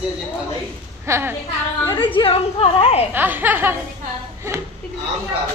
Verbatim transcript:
ये खा रही है। ये झियो आम खा रहा है। आम खा